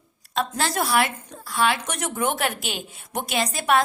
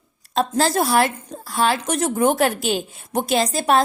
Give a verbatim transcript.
अपना जो heart heart को जो ग्रो करके वो कैसे पास